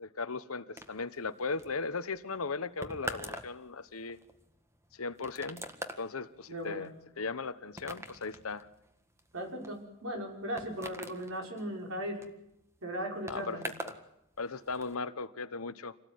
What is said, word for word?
de Carlos Fuentes. También, si la puedes leer, esa sí es una novela que habla de la revolución así cien por ciento. Entonces, pues si te, si te llama la atención, pues ahí está. Perfecto. Bueno, gracias por la recomendación, Jair. Te agradezco. Ah, perfecto. Para eso estamos, Marco. Cuídate mucho.